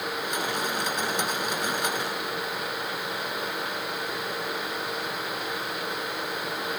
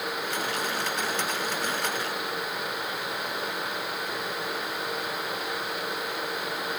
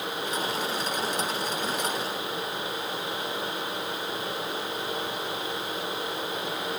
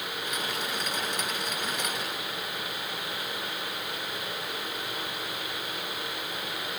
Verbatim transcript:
(no speech)